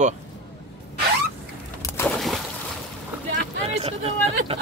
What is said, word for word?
Ya, eso no va a